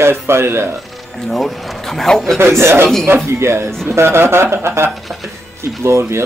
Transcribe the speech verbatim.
guys fight it out. No, come help me. No, fuck you guys. Keep blowing me up.